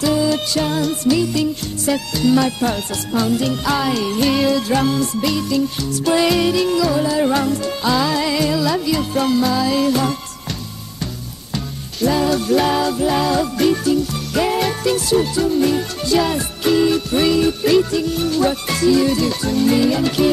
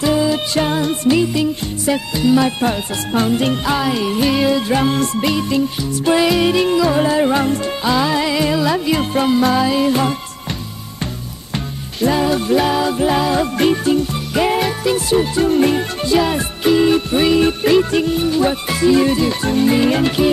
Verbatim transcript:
chance meeting set my pulses pounding. I hear drums beating, spreading all around. I love you from my heart. Love, love, love beating, getting through to me. Just keep repeating what you do to me and keep